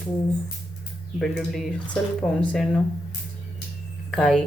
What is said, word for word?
ಉಪ್ಪು, ಬೆಳ್ಳುಳ್ಳಿ, ಸ್ವಲ್ಪ ಹುಣಸೆಹಣ್ಣು, ಕಾಯಿ